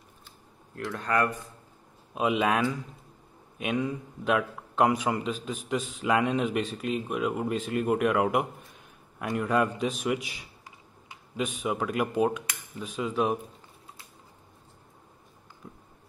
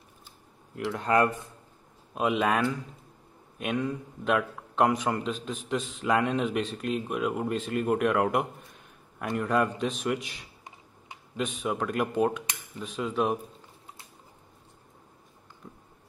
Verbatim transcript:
you would have a LAN in that comes from this this this LAN in is basically would basically go to your router, and you'd have this switch, this uh, particular port. This is the